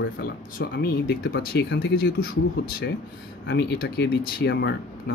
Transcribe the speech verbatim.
করে ফেলা। সো আমি দেখতে পাচ্ছি এখান থেকে যেহেতু শুরু হচ্ছে, আমি এটাকে দিচ্ছি আমার